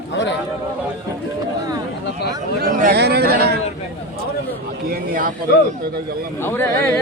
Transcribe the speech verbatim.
ಅವರೇ